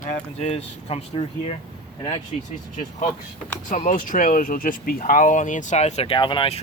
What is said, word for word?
What happens is it comes through here, and actually since it just hooks, some most trailers will just be hollow on the inside, so they're galvanized